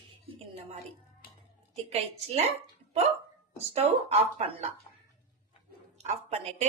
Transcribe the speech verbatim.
இந்த மாதிரி திக்காயிடுச்சுல இப்போ ஸ்டவ் ஆஃப் பண்ணலாம். ஆஃப் பண்ணிட்டு